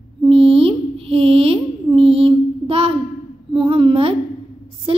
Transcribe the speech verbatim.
meme हे meme दाल Mohammad